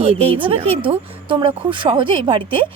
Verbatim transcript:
এইভাবে কিন্তু তোমরা খুব সহজেই বাড়িতে